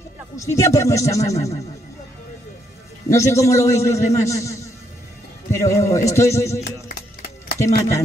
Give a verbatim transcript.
La justicia por nuestra mano. No sé cómo lo veis los demás, pero esto es... te matan.